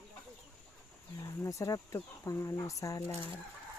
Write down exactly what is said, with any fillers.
Masarap to pang ano, salad.